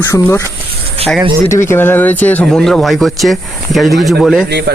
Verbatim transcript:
সুন্দর। এখানে CCTV camera রয়েছে, সব বন্ধুরা ভয় করছে যদি কিছু বলে।